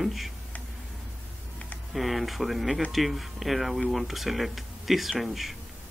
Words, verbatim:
and for the negative error we want to select this range